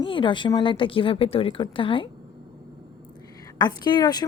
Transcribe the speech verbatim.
এই রসমালাইটা কিভাবে তৈরি করতে হয়। আজকে এই রসমালাই